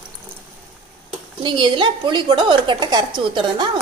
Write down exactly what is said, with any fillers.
நீங்கள் இதில் புளி கூட ஒரு கட்டை கரைச்சி ஊற்றுறதுன்னா